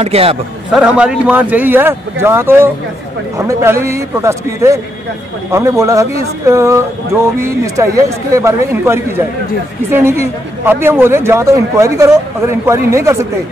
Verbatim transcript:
क्या है अब? सर हमारी डिमांड यही है, जहाँ तो हमने पहले भी प्रोटेस्ट किए थे, हमने बोला था कि इस जो भी लिस्ट आई है इसके बारे में इंक्वायरी की जाए, किसी ने नहीं की। अब भी हम बोलते हैं जहाँ तो इंक्वायरी करो, अगर इंक्वायरी नहीं कर सकते